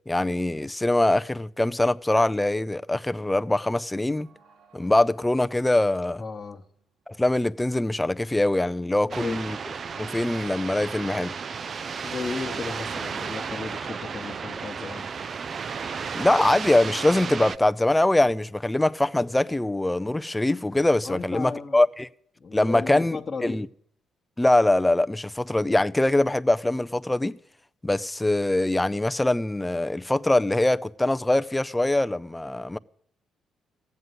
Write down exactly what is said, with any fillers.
يعني السينما اخر كام سنه بصراحه، اللي هي إيه، اخر اربع خمس سنين من بعد كورونا كده، اه. الافلام اللي بتنزل مش على كيفي قوي، يعني اللي هو كل وفين لما الاقي فيلم حلو. زي ايه كده مثلا الافلام اللي بتحب تعمل فيلم بتاعت زمان؟ لا عادي يعني، مش لازم تبقى بتاعت زمان قوي، يعني مش بكلمك في احمد زكي ونور الشريف وكده، بس اه انت بكلمك اللي هو ايه، لما اللي هم كان الفترة دي. ال... لا لا لا لا، مش الفتره دي، يعني كده كده بحب افلام من الفتره دي. بس آه، يعني مثلا آه، الفتره اللي هي كنت انا صغير فيها شويه، لما